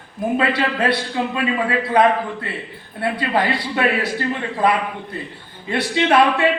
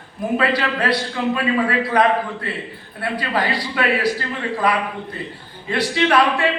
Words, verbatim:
मुंबईच्या बेस्ट कंपनीमध्ये क्लार्क होते आणि आमची बाई सुद्धा एस टी मध्ये क्लार्क होते. एस टी धावते